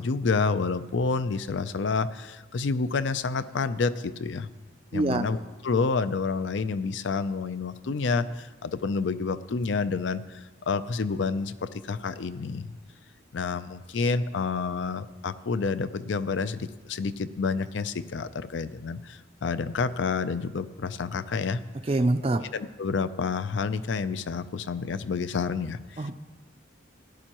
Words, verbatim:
juga walaupun di sela-sela kesibukan yang sangat padat gitu ya. Yang mana Iya. betul loh ada orang lain yang bisa ngeluangin waktunya ataupun ngebagi waktunya dengan, eee, kesibukan seperti Kakak ini. Nah mungkin, eee, aku udah dapet gambaran sedik sedikit banyaknya sih Kak terkait dengan keadaan Kakak dan juga perasaan Kakak ya. Oke, Mungkin mantap. ada beberapa hal nih Kak yang bisa aku sampaikan sebagai saran ya. Oh.